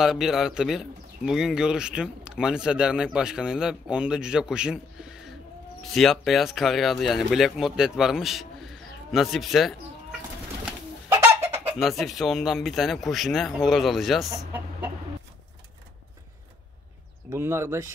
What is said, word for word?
Bir artı bir. Bugün görüştüm Manisa Dernek Başkanı'yla. Onda Cüce Koşin siyah beyaz kar yağdı, yani Black Modlet varmış. Nasipse Nasipse ondan bir tane koşine horoz alacağız. Bunlar da